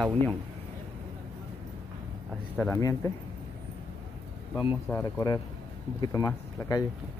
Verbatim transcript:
La Unión. Así está el ambiente. Vamos a recorrer un poquito más la calle.